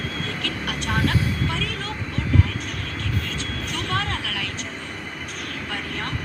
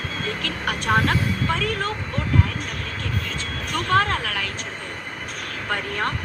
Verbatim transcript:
लेकिन अचानक परी लोग और डायन नगरी के बीच दोबारा लड़ाई छिड़ गई। परियां